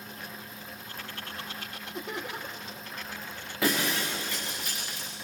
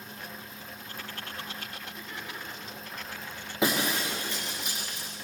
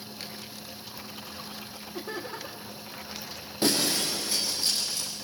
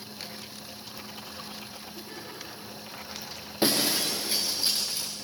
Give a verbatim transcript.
(no speech)